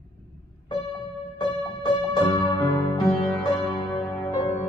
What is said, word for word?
(no speech)